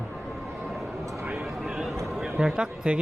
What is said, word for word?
그냥 딱 되게